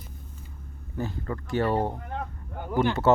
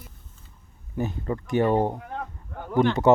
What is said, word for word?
นี่รถเกี่ยวบุญประกอบ